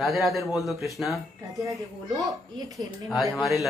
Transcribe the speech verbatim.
राधे राधे बोल दो कृष्णा। राधे राधे बोलो। ये खेलने में आज हमारे